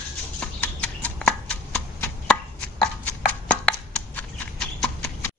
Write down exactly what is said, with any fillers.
(no speech)